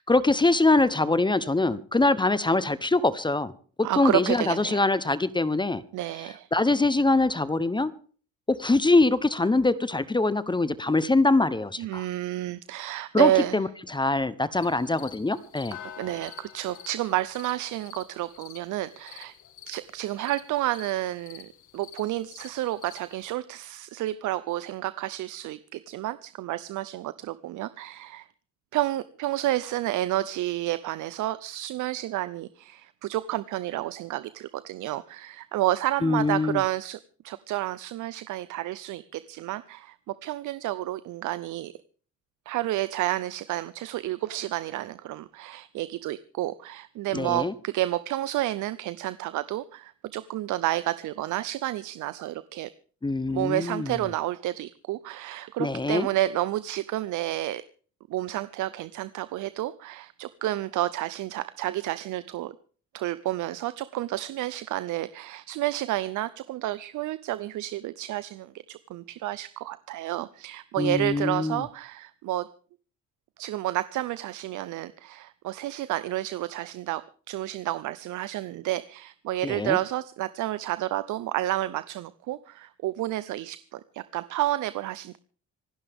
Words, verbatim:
그렇게 세 시간을 자 버리면 저는 그날 밤에 잠을 잘 필요가 없어요. 아 보통 네 그렇게 시간 다섯 되겠네요. 시간을 자기 때문에 네. 낮에 세 시간을 자 버리면 '어 굳이 이렇게 잤는데 또 잘 필요가 있나?' 그러고 이제 밤을 샌단 말이에요 제가. 음. 그렇기 네. 때문에 잘 낮잠을 안 자거든요. 예. 아 네 그쵸. 지금 말씀하신 거 들어보면은 지 지금 활동하는 뭐 본인 스스로가 자기는 숄트 슬리퍼라고 생각하실 수 있겠지만 지금 말씀하신 거 들어보면 평 평소에 쓰는 에너지에 반해서 수면 시간이 부족한 편이라고 생각이 들거든요. 아 뭐 사람마다 음. 그런 수 적절한 수면 시간이 다를 수 있겠지만 뭐 평균적으로 인간이 하루에 자야 하는 시간은 뭐 최소 일곱 시간이라는 그런 얘기도 있고 근데 뭐 네. 그게 뭐 평소에는 괜찮다가도 뭐 쪼끔 더 나이가 들거나 시간이 지나서 이렇게 몸의 상태로 음. 나올 때도 있고 그렇기 네. 때문에 너무 지금 내 몸 상태가 괜찮다고 해도 쪼끔 더 자신 자 자기 자신을 돌 돌보면서 쪼끔 더 수면 시간을 수면 시간이나 쪼끔 더 효율적인 휴식을 취하시는 게 쪼끔 필요하실 것 같아요. 뭐 예를 들어서 음. 뭐 지금 뭐 낮잠을 자시면은 뭐 세 시간 이런 식으로 자신다 주무신다고 말씀을 하셨는데 뭐 예를 네. 들어서 낮잠을 자더라도 뭐 알람을 맞춰 놓고 오 분에서 이십 분 약간 파워 냅을 하신